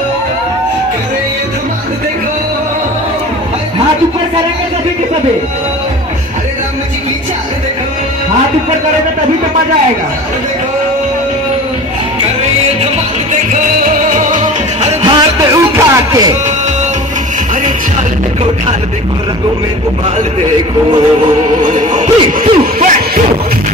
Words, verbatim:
हाथ ऊपर करेंगे तभी के तभी, हाथ ऊपर करेंगे तभी तो मजा आएगा। हाथ उठा के अरे चाल देखो, ढाल देखो, रंगों में उबाल देखो।